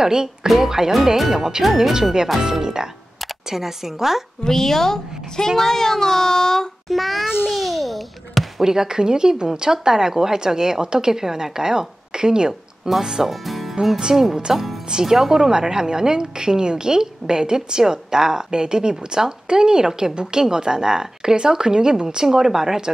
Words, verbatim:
특별히 그에 관련된 영어 표현을 준비해봤습니다. 제나쌤과 Real 생활영어. 마미. 우리가 근육이 뭉쳤다라고 할 적에 어떻게 표현할까요? 근육, muscle. 뭉침이 뭐죠? 직역으로 말을 하면은 근육이 매듭지었다. 매듭이 뭐죠? 끈이 이렇게 묶인 거잖아. 그래서 근육이 뭉친 거를 말을 할 적에